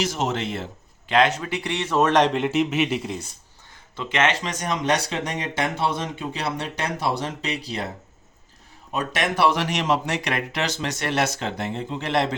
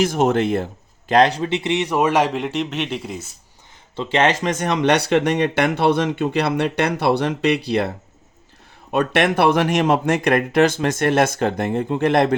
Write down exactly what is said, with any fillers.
हो रही है, कैश भी डिक्रीज और लाइबिलिटी भी डिक्रीज। तो कैश में से हम लेस कर देंगे टेन थाउजेंड क्योंकि हमने टेन थाउजेंड पे किया है, और टेन थाउजेंड ही हम अपने क्रेडिटर्स में से लेस कर देंगे क्योंकि लाइबिलिटी